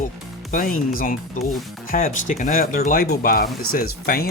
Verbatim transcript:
things on the little tabs sticking up. They're labeled by, it says fan